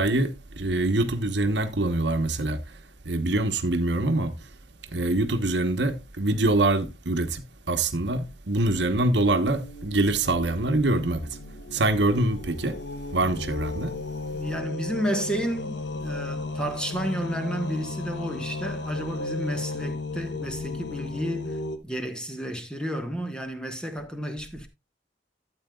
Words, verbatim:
YouTube üzerinden kullanıyorlar mesela. E, biliyor musun bilmiyorum ama e, YouTube üzerinde videolar üretip aslında bunun üzerinden dolarla gelir sağlayanları gördüm, evet. Sen gördün mü peki? Var mı çevrende? Yani bizim mesleğin e, tartışılan yönlerinden birisi de o işte. Acaba bizim meslekte mesleki bilgiyi gereksizleştiriyor mu? Yani meslek hakkında hiçbir